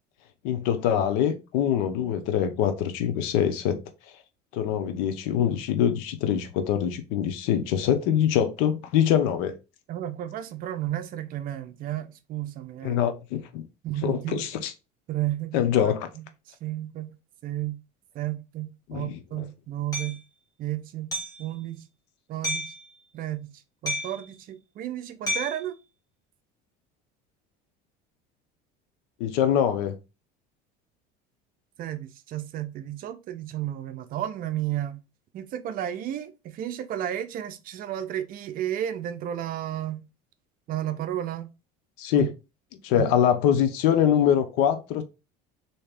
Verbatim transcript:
In totale uno, due, tre, quattro, cinque, sei, sette, otto, nove, dieci, undici, dodici, tredici, quattordici, quindici, sedici, diciassette, diciotto, diciannove. Eh, vabbè, questo però non essere clementi, eh? Scusami. Eh. No. tre, è un gioco. cinque, sei, sette, otto, nove, dieci, undici, dodici, tredici, quattordici, quindici, quant'erano? diciannove. sedici, diciassette, diciotto e diciannove. Madonna mia. Inizia con la I e finisce con la E. Ce ne, ci sono altre I e E dentro la, la, la parola? Sì, cioè alla posizione numero quattro